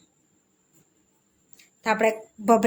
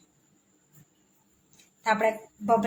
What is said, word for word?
આપણે